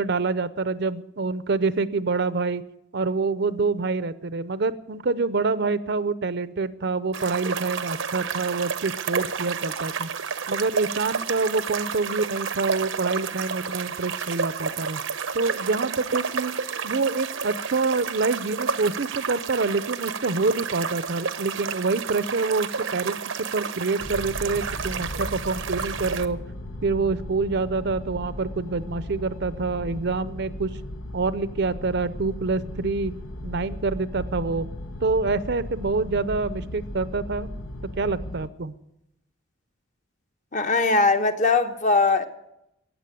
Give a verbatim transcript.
डाला जाता रहा, जब उनका जैसे कि बड़ा भाई और वो वो दो भाई रहते रहे, मगर उनका जो बड़ा भाई था वो टैलेंटेड था, वो पढ़ाई लिखाई में अच्छा था, वो अच्छे स्पोर्ट्स किया करता था, मगर ईशान का वो पॉइंट ऑफ व्यू नहीं था, वो पढ़ाई लिखाई में उतना इंटरेस्ट नहीं ला पाता रहा। तो जहाँ तक है कि वो एक अच्छा लाइफ जीने की कोशिश तो करता रहा, लेकिन उससे हो नहीं पाता था, लेकिन वही प्रेशर वो उसके पेरेंट्स के ऊपर क्रिएट कर देते रहे कि तुम अच्छा परफॉर्म क्यों नहीं कर रहे हो। फिर वो स्कूल जाता था तो वहाँ पर कुछ बदमाशी करता था, एग्ज़ाम में कुछ और लिख के आता रहा, टू प्लस थ्री नाइन कर देता था वो। तो ऐसे ऐसे बहुत ज़्यादा मिस्टेक्स करता था। तो क्या लगता है आपको? हाँ यार, मतलब